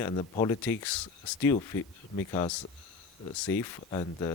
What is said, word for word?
And the politics still make us safe and uh,